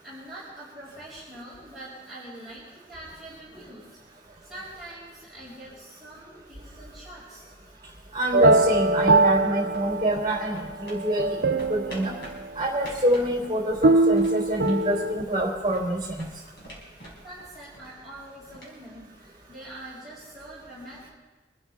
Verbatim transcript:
I'm not a professional, but I like to capture the views. Sometimes I get some decent shots. I'm the same. I have my phone camera and it's usually good enough. I have so many photos of sunsets and interesting cloud formations. Sunsets are always a winner. They are just so dramatic.